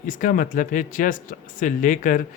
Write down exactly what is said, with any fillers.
इसका मतलब है चेस्ट से लेकर